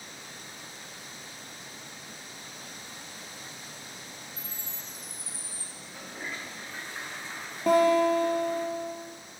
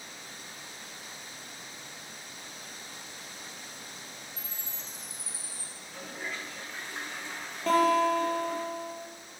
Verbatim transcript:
(no speech)